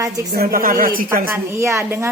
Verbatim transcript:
Magic sendiri, pakan, iya dengan